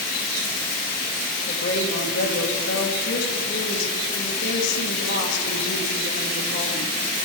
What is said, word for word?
The brave on Redwood Road appears to be very lost in duty and involvement.